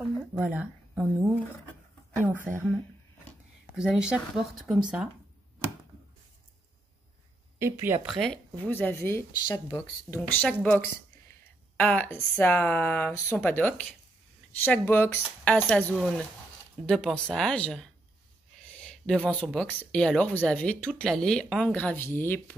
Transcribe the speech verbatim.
Comment? Voilà, on ouvre et on ferme. Vous avez chaque porte comme ça. Et puis après, vous avez chaque box. Donc chaque box a sa, son paddock. Chaque box a sa zone de pansage devant son box. Et alors, vous avez toute l'allée en gravier.